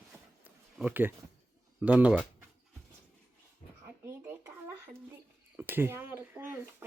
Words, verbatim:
ওকে, ধন্যবাদ। ঠিক।